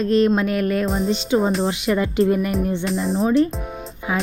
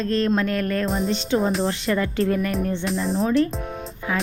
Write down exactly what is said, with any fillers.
ಹಾಗೆ ಮನೆಯಲ್ಲೇ ಒಂದಿಷ್ಟು ಒಂದು ವರ್ಷದ ಟಿ ವಿ ನೈನ್ ನ್ಯೂಸನ್ನು ನೋಡಿ